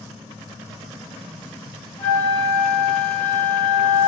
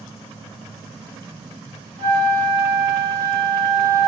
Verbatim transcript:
(no speech)